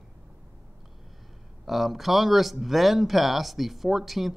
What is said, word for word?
Um, Congress then passed the fourteenth